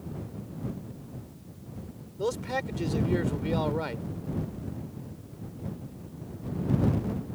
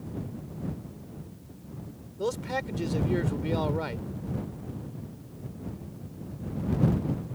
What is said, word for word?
Those packages of yours will be all right.